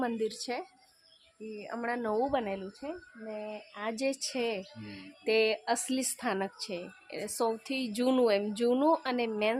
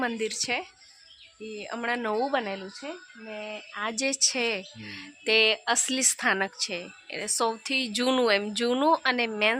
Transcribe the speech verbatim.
મંદિર છે એ હમણાં નવું બનેલું છે ને આ જે છે તે અસલી સ્થાનક છે, સૌથી જૂનું એમ જૂનું અને મેન